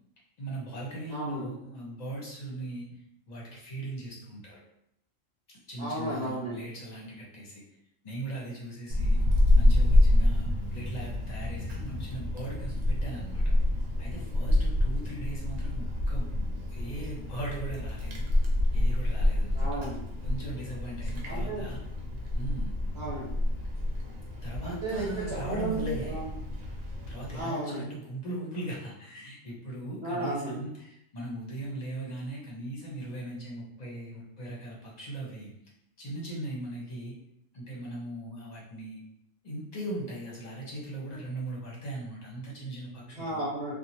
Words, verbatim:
మన బాల్కనీలలో అవును. ఆహ్, బర్డ్స్‌ని వాటికి ఫీడింగ్ చేస్తూ ఉంటారు. చిన్న చిన్న అవునండి. అవునండి. ప్లేట్స్ అలాంటివి కట్టేసి. నేను గూడా అది చూసేసి మంచిగా ఒక చిన్న ప్లేట్‌లాగా తయారు చేసి ఒక చిన్న బర్డ్ కోసం పెట్టాననమాట. అయితే ఫస్ట్ రెండు, మూడు డేస్ మాత్రం ఒక్క ఏ బర్డ్ గూడా రాలేదు. ఏది కూడా రాలేదనమాట. అవును. కొంచెం డిసప్పాయింట్ అయిన అంటే తర్వాత హ్మ్. అవునండి. అంటే తర్వాత ఇంకా రావడం చాలామంది మొదలయ్యాయి. ఆహ్, తర్వాత ఆ! ఎలా అవునండి. వచ్చాయంటే గుంపులు గుంపులుగా ఇప్పుడు ఆ! కనీసం అవునండి. మనం ఉదయం లేవగానే కనీసం ఇరవై ముప్పై, ముప్పై రకాల పక్షులవి చిన్న చిన్నయి మనకి అంటే మనము ఆహ్, వాటిని ఇంతే ఉంటాయి. అసలు అరచేతిలో గూడా రెండు, మూడు పడతాయన్నమాట. అంత చిన్న చిన్న ఆ! పక్షులు. అవునండి.